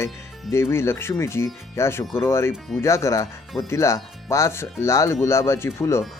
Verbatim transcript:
देवी लक्ष्मीची ह्या शुक्रवारी पूजा करा व तिला पाच लाल गुलाबाची फुलं